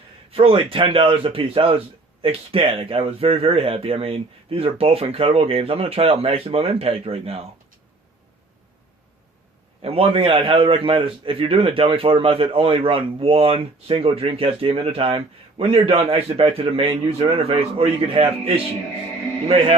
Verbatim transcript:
for only ten dollars a piece. I was ecstatic. I was very, very happy. I mean, these are both incredible games. I'm going to try out Maximum Impact right now. And one thing that I'd highly recommend is, if you're doing the dummy folder method, only run one single Dreamcast game at a time. When you're done, exit back to the main user interface, or you could have issues. You may have